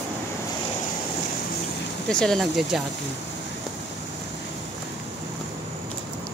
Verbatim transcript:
Ito sila nagja-jogging.